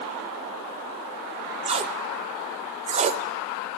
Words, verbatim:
(no speech)